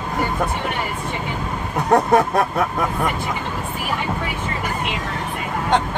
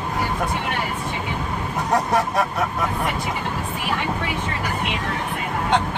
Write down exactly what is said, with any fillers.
The tuna is chicken. The chicken of the sea. I'm pretty sure they gave her to say that.